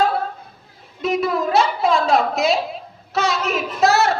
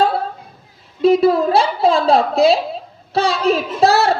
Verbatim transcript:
di durang pondoknya kaitar